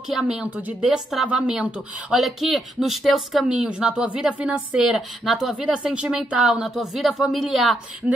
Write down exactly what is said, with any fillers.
bloqueamento, de destravamento. Olha aqui, nos teus caminhos, na tua vida financeira, na tua vida sentimental, na tua vida familiar.